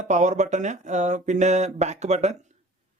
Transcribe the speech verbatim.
power button, പിന്നെ back button,